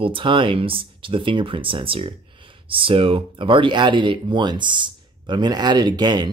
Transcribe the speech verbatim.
times to the fingerprint sensor. So I've already added it once, but I'm going to add it again.